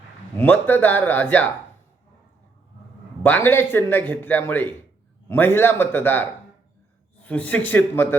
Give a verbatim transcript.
मतदार राजा बांगड्या चिन्ह घेतल्यामुळे महिला मतदार, सुशिक्षित मतदार